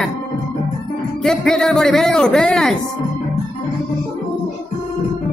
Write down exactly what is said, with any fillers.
Keep fit and body. Very good. Very nice.